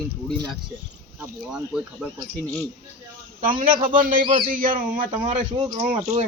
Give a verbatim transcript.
થોડી નાખશે આ ભગવાન કોઈ ખબર પડતી નહીં તમને ખબર નહીં પડતી યાર હું તમારે શું કહું હતું